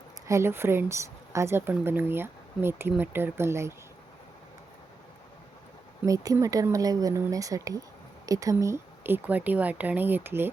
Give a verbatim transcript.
Hello friends, आज आपण बनवूया मेथी मटर मलाई. मेथी मटर मलाई बनवण्यासाठी इथं मी एक वाटी वाटाणे घेतले.